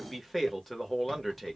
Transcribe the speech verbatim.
would be fatal to the whole undertaking.